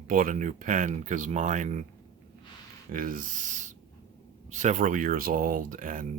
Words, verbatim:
bought a new pen because mine is several years old and